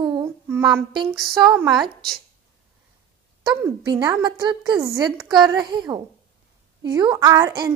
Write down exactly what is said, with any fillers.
मम्पिंग so much. तुम बिना मतलब के जिद कर रहे हो। You are in